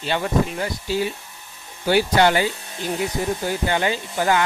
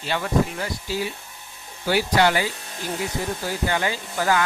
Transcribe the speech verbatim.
ever silver steel தொழிற்சாலை, இங்கு சிறு தொழிற்சாலை இப்போ தான்